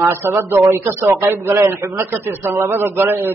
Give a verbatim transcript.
munaasabada oo ay ka soo qayb galeen xubno ka tirsan labada gole ee